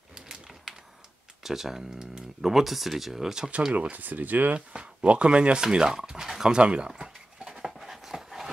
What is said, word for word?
짜잔, 로보트 시리즈, 척척이 로보트 시리즈 워크맨이었습니다. 감사합니다.